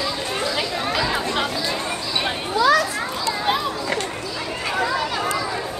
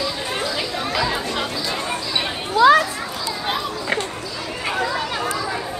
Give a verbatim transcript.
What?